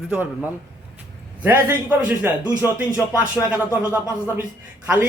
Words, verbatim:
দিতে পারবেন মাল? হ্যাঁ কি পাবে শেষ না, দুইশো তিনশো পাঁচশো এক হাজার দশ হাজার পাঁচ হাজার পিস খালি